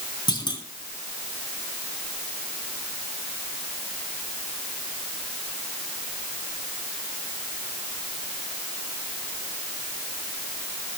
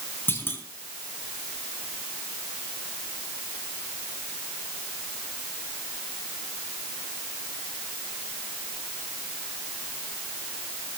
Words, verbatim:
(no speech)